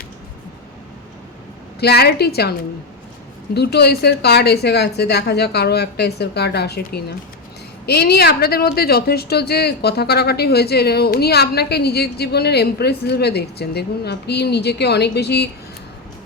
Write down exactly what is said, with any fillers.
Clarity চান উনি। দুটো এসের কার্ড এসে গেছে, দেখা যাক আরও একটা এসের কার্ড আসে কি না। এই নিয়ে আপনাদের মধ্যে যথেষ্ট যে কথা কাটাকাটি হয়েছে, উনি আপনাকে নিজের জীবনের এমপ্রেস হিসেবে দেখছেন। দেখুন আপনি নিজেকে অনেক বেশি